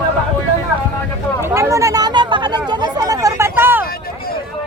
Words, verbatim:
Tingnan muna namin, baka nandiyan na Senator Bato.